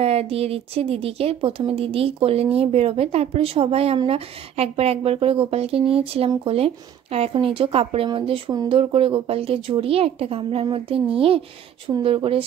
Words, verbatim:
দিয়ে দিচ্ছে দিদিকে। প্রথমে দিদি কোলে নিয়ে বেরোবে, তারপরে সবাই আমরা একবার একবার করে গোপালকে নিয়েছিলাম কোলে। আর এখন এই যে কাপড়ের মধ্যে সুন্দর করে গোপালকে জড়িয়ে একটা গামলার মধ্যে নিয়ে সুন্দর করে